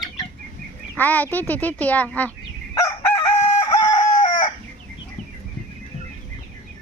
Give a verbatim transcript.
Ai ai titi titi à. À.